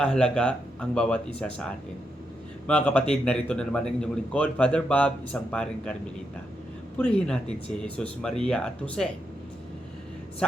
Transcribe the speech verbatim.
Mahalaga ang bawat isa sa atin. Mga kapatid, narito na naman ang inyong lingkod, Father Bob, isang paring Carmelita. Purihin natin si Jesus, Maria at Jose. Sa